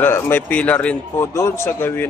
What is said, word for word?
May pila rin po doon sa gawin